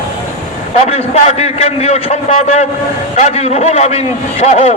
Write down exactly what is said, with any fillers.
communist পার্টির কেন্দ্রীয় সম্পাদক কাজী রুহুল আমিন সহ